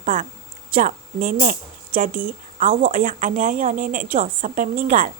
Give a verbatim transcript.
pang. Jap, nenek. Jadi, awak yang aniaya nenek Jos sampai meninggal.